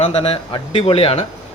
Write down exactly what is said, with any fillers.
കാണാൻ തന്നെ അടിപൊളിയാണ്.